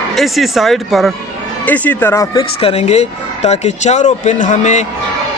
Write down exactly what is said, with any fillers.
इसी साइड पर इसी तरह फिक्स करेंगे ताकि चारों पिन हमें